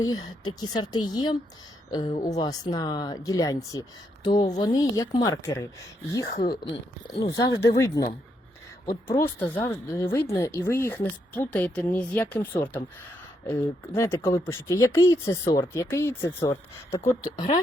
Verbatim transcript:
Такі сорти є у вас на ділянці, то вони як маркери, їх ну, завжди видно. От просто завжди видно, і ви їх не сплутаєте ні з яким сортом. Знаєте, коли пишете, який це сорт, який це сорт. Так от,